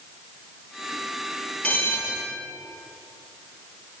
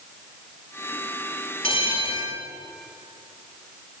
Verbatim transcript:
(no speech)